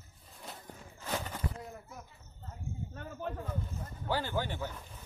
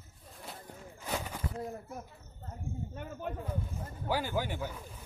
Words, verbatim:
भएन भएन भएन